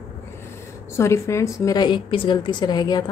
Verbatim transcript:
Sorry friends, मेरा एक piece गलती से रह गया था।